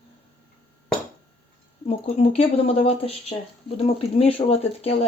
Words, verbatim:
Муки будемо давати ще. Будемо підмішувати таке